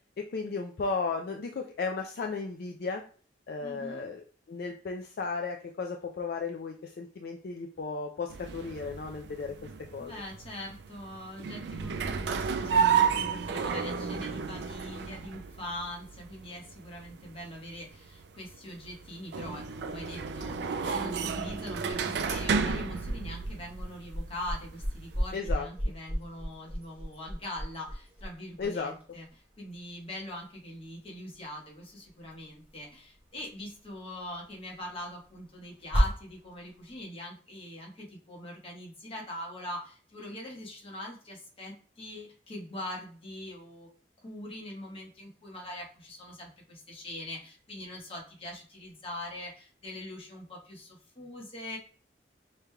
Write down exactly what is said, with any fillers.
E quindi un po' non dico che è una sana invidia, Mh-mh. uhm, nel pensare a che cosa può provare lui, che sentimenti gli può può scaturire, no, nel vedere queste cose. Beh certo, oggetti brutti possono riconfortare le scene di famiglia, di infanzia, quindi è sicuramente bello avere questi oggettini, però ecco, come hai detto, non si utilizzano poi queste emozioni neanche vengono rievocate, questi ricordi neanche Esatto. vengono di nuovo "a galla" tra Esatto. virgolette. Quindi bello anche che li che li usiate, questo sicuramente. E visto che mi hai parlato appunto dei piatti, di come li cucini e di an e anche di come organizzi la tavola, ti volevo chiedere se ci sono altri aspetti che guardi o curi nel momento in cui magari, ecco, ci sono sempre queste cene. Quindi non so, ti piace utilizzare delle luci un po' più soffuse?